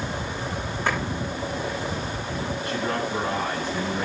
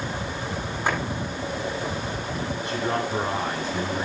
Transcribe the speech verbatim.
She dropped her eyes and